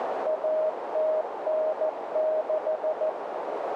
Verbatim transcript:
(no speech)